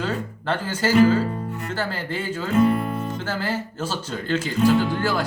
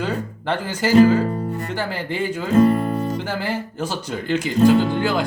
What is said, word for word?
나중에 세 줄, 그 다음에 네 줄, 그 다음에 여섯 줄 이렇게 점점 늘려가시면